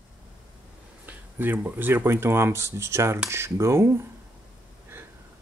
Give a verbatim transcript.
zero point two amps discharge go.